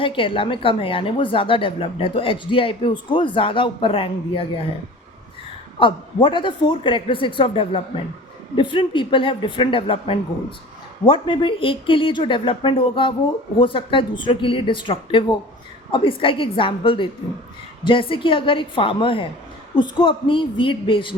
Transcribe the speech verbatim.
है केरला में कम है, यानी वो ज़्यादा डेवलप्ड है, तो एच डी आई पे उसको ज़्यादा ऊपर रैंक दिया गया है। अब what are the four characteristics of development? Different people have different development goals. What में भी एक के लिए जो डेवलपमेंट होगा वो हो सकता है दूसरे के लिए डिस्ट्रक्टिव हो। अब इसका एक एग्जाम्पल देती हूँ। जैसे कि अगर एक फार्मर है, उसको अपनी वीट बेचनी